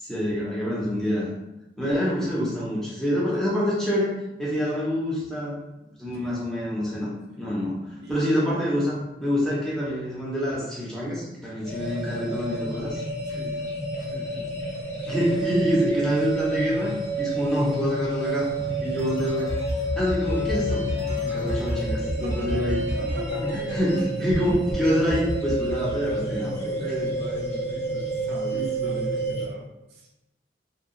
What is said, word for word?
Sí, hay que hay que aprenderse un día. No, el anime sí me gusta mucho. Sí, esa parte, esa parte es chévere. El final no me gusta, pues, más o menos, no sé, no. No, no. Pero sí, esa parte me gusta. Me gusta que también es man de las chimichangas, que también se ven en carrito vendiendo cosas. Y, y, y que están en el plan de guerra, y es como, no, tú vas a ganar acá. Y yo volteo acá. Ah, no, y como, ¿qué es esto? Carro de chimichangas, no lo tengo ahí. Y como, ¿qué vas a hacer ahí? Pues, pues, nada, pues, ya, pues,